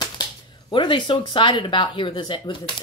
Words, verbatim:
What are they so excited about here with this with this